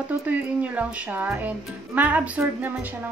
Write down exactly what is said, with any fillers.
Tutuyuin nyo lang sima-absorb naman siya ng